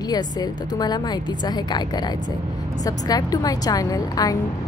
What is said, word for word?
असेल तर तुम्हाला माहितीच आहे काय करायचं आहे. Subscribe to my channel and